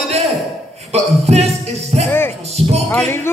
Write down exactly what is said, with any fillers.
dead. But this is that which was spoken.